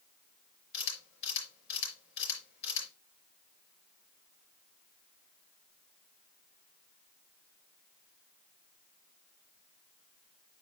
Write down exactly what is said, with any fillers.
(no speech)